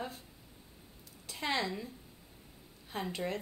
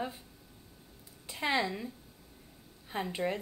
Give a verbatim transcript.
ten hundredths